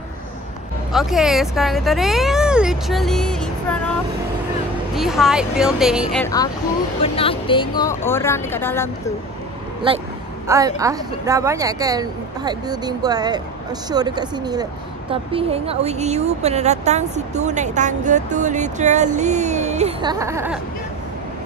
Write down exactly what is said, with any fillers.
Okay, sekarang kita literally in front of the Hype building and aku pernah tengok orang dekat dalam tu. Like, uh, uh, dah banyak kan Hype building buat show dekat sini. Like. Tapi Hangout with You pernah datang situ naik tangga tu literally.